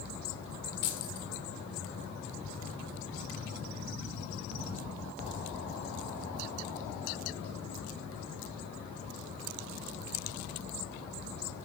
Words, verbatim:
(no speech)